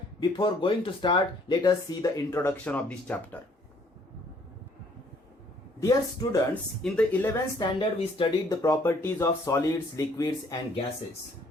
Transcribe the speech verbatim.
Before going to start, let us see the introduction of this chapter. Dear students, in the eleventh standard we studied the properties of solids, liquids and gases.